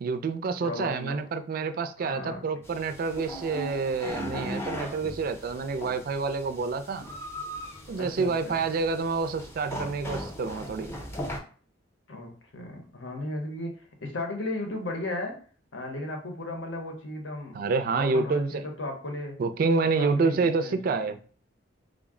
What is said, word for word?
YouTube का सोचा है मैंने, पर मेरे पास क्या रहता, प्रॉपर नेटवर्क इश्यू नहीं है, तो नेटवर्क इश्यू रहता है। मैंने एक वाईफाई वाले को बोला था, तो जैसे ही वाईफाई आ जाएगा तो मैं वो सब स्टार्ट करने की कोशिश करूँगा थोड़ी। अच्छा हाँ, नहीं वैसे कि स्टार्टिंग के लिए यूट्यूब बढ़िया है, आ, लेकिन आपको पूरा मतलब वो चाहिए एकदम। अरे हाँ, यूट्यूब से तो आपको लिए कुकिंग मैंने यूट्यूब से ही तो सीखा है।